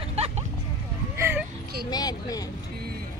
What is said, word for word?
Kỳ mệt mẹ.